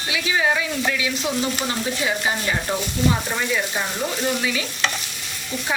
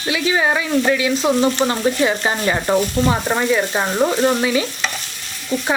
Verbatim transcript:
ഇതിലേക്ക് വേറെ ഇൻഗ്രീഡിയൻസ് ഒന്നും ഇപ്പോൾ നമുക്ക് ചേർക്കാനില്ല കേട്ടോ. ഉപ്പ് മാത്രമേ ചേർക്കാനുള്ളൂ. ഇതൊന്നിനി കുക്ക്